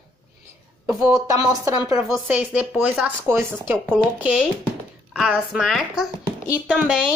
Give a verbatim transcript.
Eu vou estar tá mostrando pra vocês depois as coisas que eu coloquei, as marcas e também